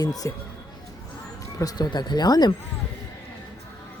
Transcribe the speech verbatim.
Просто так глянемо.